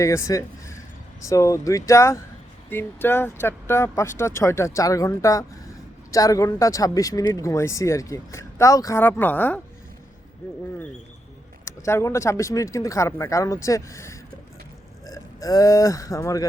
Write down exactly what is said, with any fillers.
গেছে। সো দুইটা তিনটা চারটা পাঁচটা ছয়টা চার ঘন্টা চার ঘন্টা ছাব্বিশ মিনিট ঘুমাইছি আর কি, তাও খারাপ না। চার ঘন্টা ছাব্বিশ মিনিট কিন্তু খারাপ না, কারণ হচ্ছে আমার